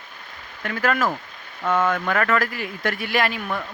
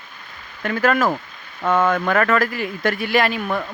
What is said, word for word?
तर मित्रांनो, मराठवाड्यातील इतर जिल्हे आणि म